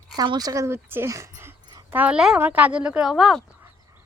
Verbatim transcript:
চামচ টাকা ধুচ্ছে, তাহলে আমার কাজের লোকের অভাব?